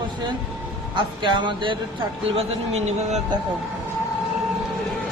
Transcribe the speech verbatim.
আজকে আমাদের চাকরি বাজার মিনি বাজার দেখাবো।